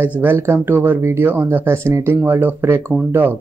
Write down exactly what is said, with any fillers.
Guys, welcome to our video on the fascinating world of raccoon dog.